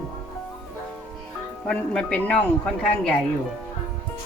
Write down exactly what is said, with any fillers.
เพราะมันเป็นน่องค่อนข้างใหญ่อยู่